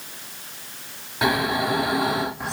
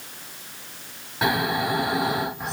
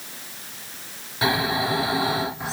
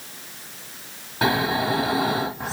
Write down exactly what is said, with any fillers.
(no speech)